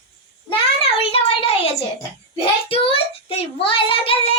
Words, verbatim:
না না উল্টা পাল্টা হয়ে গেছে ভেটুল তুই বল লাগালে